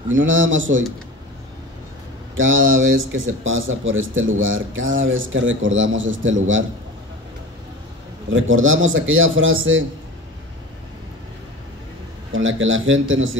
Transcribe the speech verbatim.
Y no nada más hoy. Cada vez que se pasa por este lugar, cada vez que recordamos este lugar, recordamos aquella frase con la que la gente nos